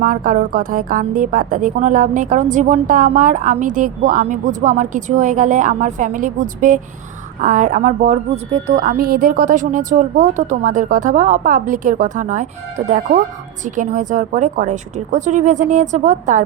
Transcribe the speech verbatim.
আমার কারোর কথায় কান দিয়ে পাত্তা দিয়ে কোনো লাভ নেই, কারণ জীবনটা আমার, আমি দেখব, আমি বুঝবো। আমার কিছু হয়ে গেলে আমার ফ্যামিলি বুঝবে আর আমার বর বুঝবে, তো আমি এদের কথা শুনে চলবো, তো তোমাদের কথা বা পাবলিকের কথা নয়। তো দেখো চিকেন হয়ে যাওয়ার পরে কড়াইশুঁটির কচুরি ভেজে নিয়েছে বর, তার